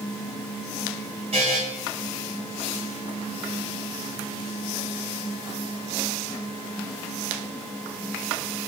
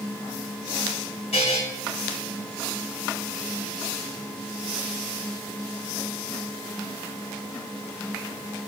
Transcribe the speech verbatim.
(no speech)